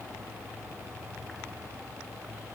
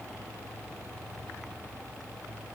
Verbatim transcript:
(no speech)